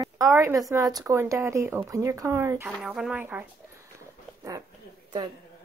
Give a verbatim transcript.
Alright, Miss Magical and Daddy, open your card. I haven't opened my card. The, the